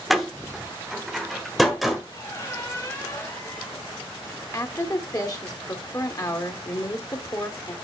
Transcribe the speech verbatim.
After the fish is cooked for an hour, remove the pork and